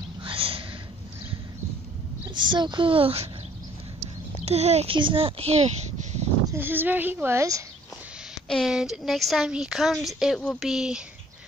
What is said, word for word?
That's so cool. What the heck, he's not here. So this is where he was. And next time he comes, it will be